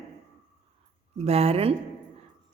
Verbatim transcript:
baron